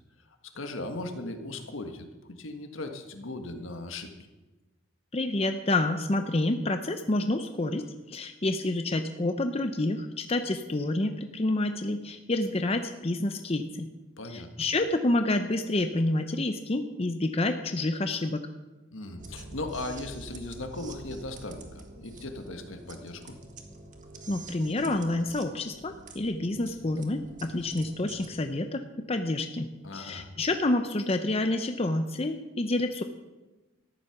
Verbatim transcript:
Скажи, а можно ли ускорить этот путь и не тратить годы на ошибки? Привет, да, смотри, процесс можно ускорить, если изучать опыт других, читать истории предпринимателей и разбирать бизнес-кейсы. Понятно. Еще это помогает быстрее понимать риски и избегать чужих ошибок. М. Ну, а если среди знакомых нет наставника? И где тогда искать поддержку? Ну, к примеру, онлайн-сообщества или бизнес-форумы– отличный источник советов и поддержки. Ага. Еще там обсуждают реальные ситуации и делятся